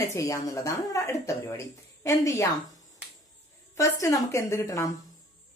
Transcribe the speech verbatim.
ചെയ്യാന്നുള്ളതാണ് ഇവിടെ അടുത്ത പരിപാടി. എന്ത് ചെയ്യാം? ഫസ്റ്റ് നമുക്ക് എന്ത് കിട്ടണം?